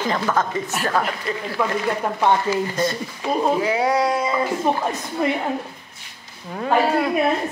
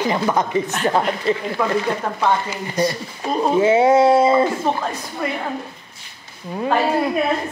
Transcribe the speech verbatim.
ng baggage natin. Nagpabigat ng package. Oo. Yes! Bukas mo yan. Mm. Ay, yan.